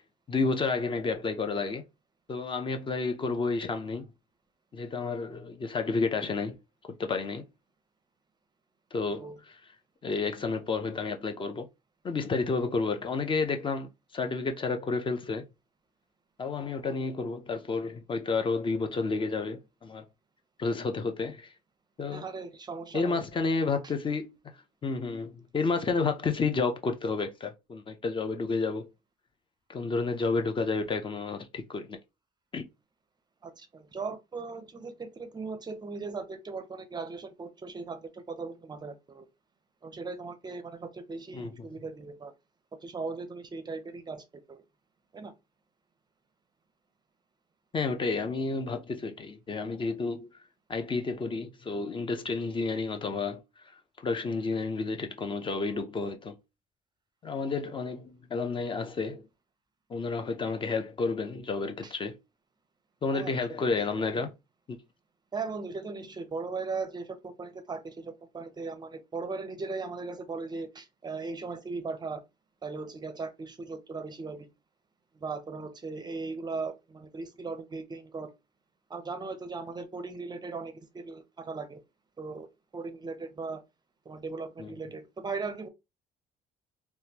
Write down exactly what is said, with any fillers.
দুই বছর আগে মেবি অ্যাপ্লাই করা লাগে। তো আমি অ্যাপ্লাই করবো এই সামনেই, যেহেতু আমার যে সার্টিফিকেট আসে নাই, করতে পারি নাই। তো এই এক্সামের পর হয়তো আমি অ্যাপ্লাই করবো, বিস্তারিত ভাবে করবো আর কি। অনেকে দেখলাম সার্টিফিকেট ছাড়া করে ফেলছে, তাও আমি ওটা নিয়ে করবো। তারপর হয়তো আরো দুই বছর লেগে যাবে আমার প্রসেস হতে হতে। তো আরে সমস্যা এর নাই। মাঝখানে ভাবতেছি, হম হম এর মাঝখানে ভাবতেছি জব করতে হবে, একটা কোন একটা জবে ঢুকে যাব। কোন ধরনের জবে ঢোকা যায় ওটা এখনো ঠিক করি নাই। আচ্ছা, জব চুজের ক্ষেত্রে তুমি হচ্ছে তুমি যে সাবজেক্টে বর্তমানে গ্রাজুয়েশন করছো সেই সাবজেক্টের কথা কিন্তু মাথায় রাখতে হবে, এবং সেটাই তোমাকে মানে সবচেয়ে বেশি হম হম সুবিধা দিবে, বা সবচেয়ে সহজে তুমি সেই টাইপেরই কাজ করতে পারবে, তাই না? হ্যাঁ, ওটাই আমি ভাবতেছি, ওইটাই যে আমি যেহেতু আইপি তে পড়ি, সো ইন্ডাস্ট্রিয়াল ইঞ্জিনিয়ারিং অথবা প্রোডাকশন ইঞ্জিনিয়ারিং রিলেটেড কোনো জবেই ঢুকবো হয়তো। আর আমাদের অনেক অ্যালামনাই আছে, ওনারা হয়তো আমাকে হেল্প করবেন জবের ক্ষেত্রে। তোমাদের হ্যাঁ, কি হেল্প সে তো করে নিশ্চয়ই। অ্যালামনাইরা? হ্যাঁ বন্ধু, সে তো নিশ্চয়ই। বড় ভাইরা যেসব কোম্পানিতে থাকে সেসব কোম্পানিতে মানে বড় ভাইরা নিজেরাই আমাদের কাছে বলে যে আহ, এই সময় সিভি পাঠা, তাহলে হচ্ছে গিয়ে চাকরির সুযোগ তোরা বেশি পাবি, বা তোরা হচ্ছে এই এইগুলা মানে তোর স্কিল গেইন কর। আর জানো হয়তো যে আমাদের কোডিং রিলেটেড অনেক স্কিল থাকা লাগে, তো কোডিং রিলেটেড বা তোমার ডেভেলপমেন্ট রিলেটেড তো ভাইরা আর কি